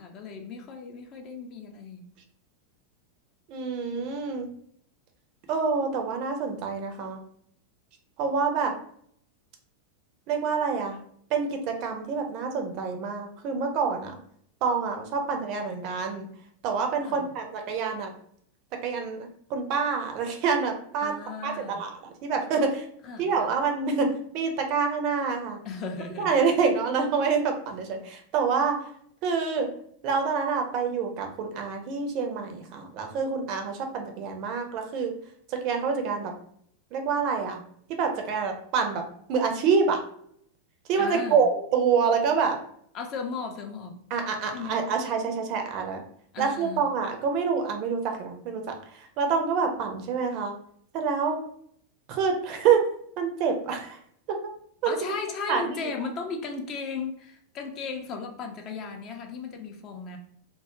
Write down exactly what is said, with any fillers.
ก็เลยไม่ค่อยไม่ค่อยได้มีอะไรอืมเออแต่ว่าน่าสนใจนะคะ เพราะว่าแบบเรียกว่าอะไรอะเป็นกิจกรรมที่แบบน่าสนใจมากคือเมื่อก่อนอะตองอะชอบปั่นจักรยานเหมือนกันแต่ว่าเป็นคนปั่นค่ะจักรยานอะจักรยานคุณป้าจักรยานแบบป้าอ่ป้าเจ็ดตาลาดอะที่แบบที่แบบว่ามันมีตะกร้าข้างหน้าค่ะขนาดเด็กๆเนาะแล้วไม่ได้แบบปั่นเฉยๆแต่ว่าคือเราตอนนั้นอะไปอยู่กับคุณอาที่เชียงใหม่ค่ะแล้วคือคุณอาเขาชอบปั่นจักรยานมากแล้วคือจักรยานเขาเป็นจักรยานแบบ เรียกว่าอะไรอะที่แบบจักรยานแบบปั่นแบบมืออาชีพอะที่มันจะโก่งตัวแล้วก็แบบเอาเสื้อหมอบเสื้อหมอบอ่ะอ่ะอ่ะอ่ะอ่ะใช่ใช่ใช่ใช่อ่ะแล้วแล้วคือตองอ่ะก็ไม่รู้อ่ะไม่รู้จักอย่างไม่รู้จักแล้วตองก็แบบปั่นใช่ไหมคะแต่แล้วคือมันเจ็บอะอ๋อใช่ใช่มันเจ็บมันต้องมีกางเกงกางเกงสำหรับปั่นจักรยานเนี้ยค่ะที่มันจะมีฟองนะ